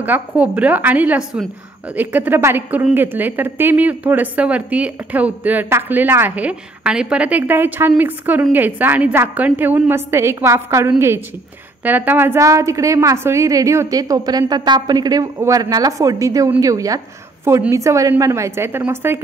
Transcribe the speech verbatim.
बघा खोबरं आणि लसूण एकत्र बारीक करून घेतले, तर ते मी थोडंसं वरती ठेव टाकलेलं आहे आणि परत एकदा हे छान मिक्स करून घ्यायचं आणि झाकण ठेवून मस्त एक वाफ काढून घ्यायची। तर आता माझा तिकडे मासोळी रेडी होते, तोपर्यंत आता आपण इकडे वरणाला फोडणी देऊन घेऊयात। फोडणीचं वरण बनवायचं आहे, तर मस्त